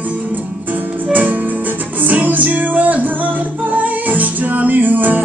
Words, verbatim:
Since you are not by each time you are